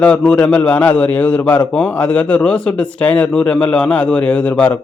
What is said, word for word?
ஒரு நூறு எம்எல் வேணால் அது ஒரு எழுபது ரூபா இருக்கும். அதுக்கடுத்து ரோஸ்வுட் ஸ்ட்ரைனர் நூறு எம்எல் வேணால் அது ஒரு எழுபது ரூபா இருக்கும்.